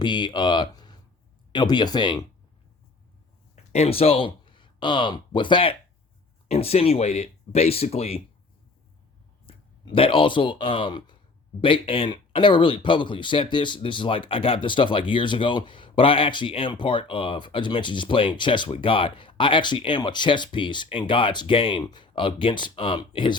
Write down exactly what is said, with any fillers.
be uh it'll be a thing. And so um with that insinuated, basically that also um ba- and I never really publicly said this. This is like I got this stuff like years ago, but I actually am part of, I just mentioned just playing chess with God. I actually am a chess piece in God's game against um his